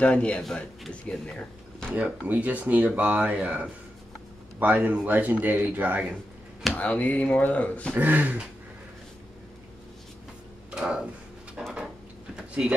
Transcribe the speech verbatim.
done yet, but it's getting there. Yep, we just need to buy uh, buy them legendary dragon. I don't need any more of those. um, see,